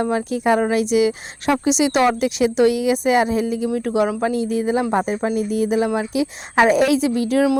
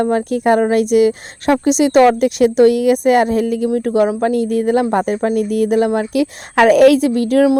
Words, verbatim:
আর কি, কারণ এই যে সব কিছুই তো অর্ধেক সেদ্ধ হয়ে গেছে। আর হের লিগে আমি একটু গরম পানি দিয়ে দিলাম, ভাতের পানি দিয়ে দিলাম আর কি। আর এই যে ভিডিওর